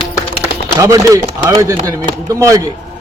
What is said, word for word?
కాబట్టి ఆలోచించండి, మీ కుటుంబానికి